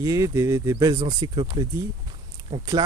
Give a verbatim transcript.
Des, des belles encyclopédies en classe.